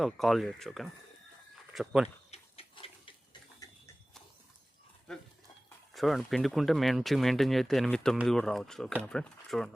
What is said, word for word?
Call చేయొచ్చు. ఓకేనా, చెప్పుకొని చూడండి. పిండుకుంటే మంచిగా మెయింటైన్ చేస్తే ఎనిమిది తొమ్మిది కూడా రావచ్చు. ఓకేనా ఫ్రెండ్, చూడండి.